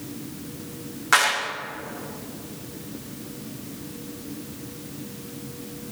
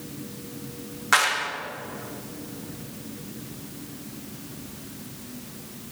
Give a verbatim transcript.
(no speech)